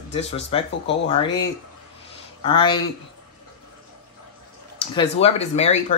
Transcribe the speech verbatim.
disrespectful, cold-hearted. All right. Because whoever this married person